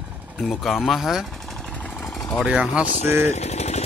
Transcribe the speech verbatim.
मुकामा है और यहाँ से